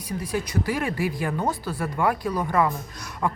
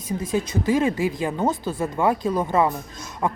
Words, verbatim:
сімдесят чотири дев'яносто за два кілограми. А